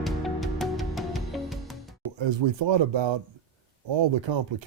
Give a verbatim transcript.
As we thought about all the complications